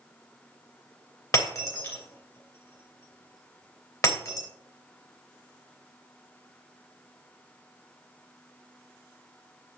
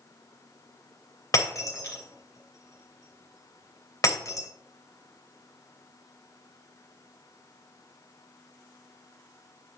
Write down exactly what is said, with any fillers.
(no speech)